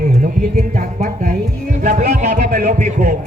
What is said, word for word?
หลวงพี่ทิ้งจากวัดไหนรับรองว่าพ่อไปหลวงพี่โคง